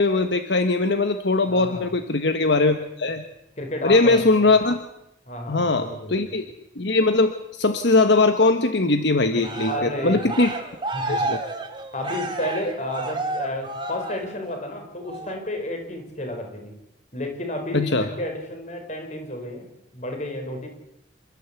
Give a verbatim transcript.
वो देखा ही नहीं मैंने, मतलब थोड़ा बहुत हाँ मेरे को क्रिकेट के बारे में पता है। क्रिकेट अरे आता मैं है। सुन रहा था, हाँ हाँ हाँ तो ये ये मतलब सबसे ज्यादा बार कौन सी टीम जीती है भाई ये लीग पे, अरे मतलब कितनी टीम है इसमें? अभी पहले अ, जब फर्स्ट एडिशन हुआ था ना, तो उस टाइम पे एट टीम्स खेला करती थी, लेकिन अभी अच्छा। रिसेंट के एडिशन में टेन टीम्स हो गई हैं, बढ़ गई है दो टीम।